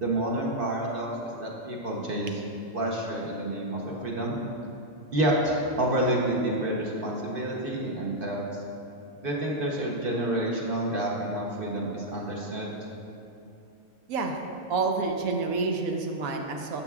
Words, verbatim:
The modern paradox is that people chase pleasure in the name of a freedom, yet overlook the deeper responsibility it entails. Do you think there's a generational gap in how freedom is understood? Yeah, older generations might associate